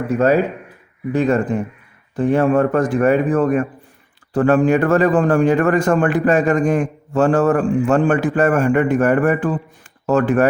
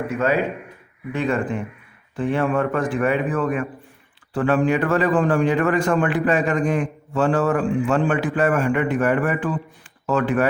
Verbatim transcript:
Divide भी करते हैं। तो ये हमारे पास डिवाइड भी हो गया। तो नॉमिनेटर वाले को हम नॉमिनेटर वाले के साथ मल्टीप्लाई करेंगे, one over one multiply by hundred divide by two, और डिवाइड